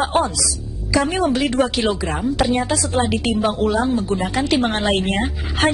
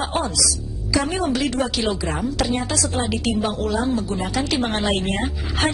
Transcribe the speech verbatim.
ons. Kami membeli dua kilogram, ternyata setelah ditimbang ulang menggunakan timbangan lainnya, hanya